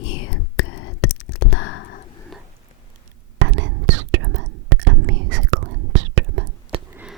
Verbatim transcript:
you could learn an instrument, a musical instrument,